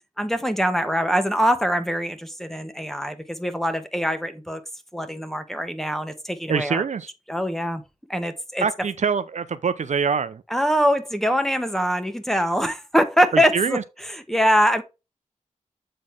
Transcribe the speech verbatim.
I'm definitely down that rabbit. As an author, I'm very interested in A I because we have a lot of A I written books flooding the market right now, and it's taking Are you away our serious? Oh, yeah, and it's How it's can you tell if if a book is A I? Oh, it's to go on Amazon, you can tell. Are you It's serious? yeah, I'm